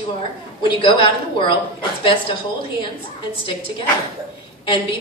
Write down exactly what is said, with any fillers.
you are. When you go out in the world, it's best to hold hands and stick together and be